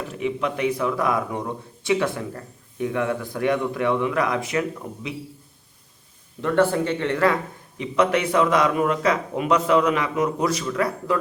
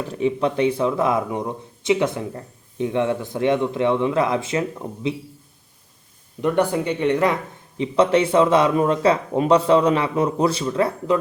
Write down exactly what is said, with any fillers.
ಇಪ್ಪತ್ತೈದು ಸಾವಿರದ ಆರುನೂರು ಚಿಕ್ಕ ಸಂಖ್ಯೆ. ಹೀಗಾಗತ್ತೆ ಸರಿಯಾದ ಉತ್ತರ ಯಾವುದು ಅಂದರೆ ಆಪ್ಷನ್ ಬಿ. ದೊಡ್ಡ ಸಂಖ್ಯೆ ಕೇಳಿದರೆ ಇಪ್ಪತ್ತೈದು ಸಾವಿರದ ಆರುನೂರಕ್ಕೆ ಒಂಬತ್ತು ಸಾವಿರದ ನಾಲ್ಕುನೂರು ಕೂಡಿಸಿಬಿಟ್ರೆ ದೊಡ್ಡ